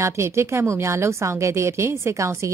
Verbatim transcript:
အဖြစ်ပစ်ခတ်မှုများလှုပ်ဆောင်ခဲ့သည့်အပြင်စစ်ကောင်စီ